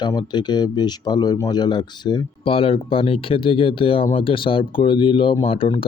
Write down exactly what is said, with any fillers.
খাবারটা আমার থেকে বেশ ভালোই মজা লাগছে। পালার পানি খেতে খেতে আমাকে সার্ভ করে দিল মাটন